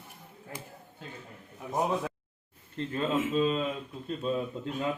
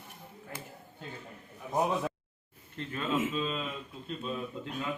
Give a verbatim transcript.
ठीक है, ठीक है। अब क्योंकि बद्रीनाथ